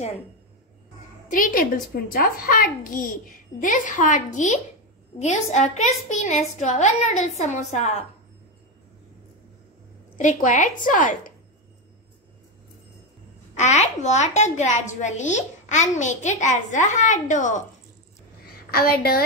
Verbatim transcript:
three tablespoons of hot ghee. This hot ghee gives a crispiness to our noodle samosa. Required salt. Add water gradually and make it as a hard dough. Our dough